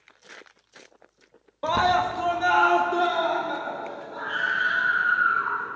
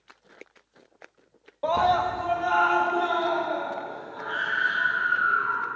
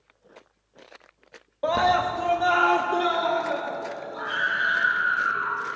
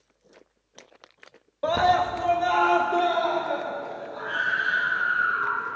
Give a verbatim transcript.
Vai, astronauta!